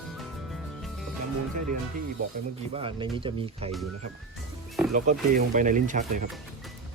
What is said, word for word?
โปรแกรมมูลไส้เดือนที่บอกไปเมื่อกี้ว่าในนี้จะมีไข่อยู่นะครับแล้วก็เทลงไปในลิ้นชักเลยครับ